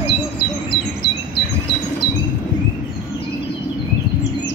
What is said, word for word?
(no speech)